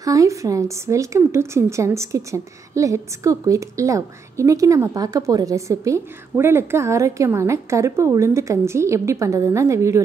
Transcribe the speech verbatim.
Hi friends, welcome to Chinchan's Kitchen. Let's cook with love. இன்னைக்கு நம்ம பார்க்க போற ரெசிபி உடலுக்கு ஆரோக்கியமான கருப்பு உளுந்து கஞ்சி எப்படி பண்றதுன்னு இந்த வீடியோல